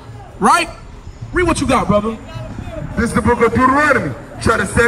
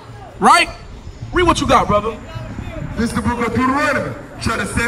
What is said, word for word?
Right? Read what you got, brother. This is the book of Deuteronomy, chapter seven.